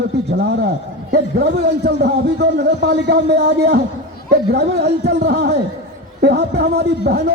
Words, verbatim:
जला रहा है। ये ग्रामीण अंचल रहा, अभी तो नगर पालिका में आ गया है, ये ग्रामीण अंचल रहा है। यहाँ पे हमारी बहनों